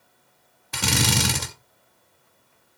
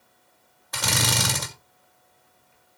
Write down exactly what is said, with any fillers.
(no speech)